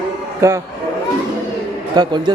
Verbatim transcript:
அக்கா அக்கா கொஞ்சம்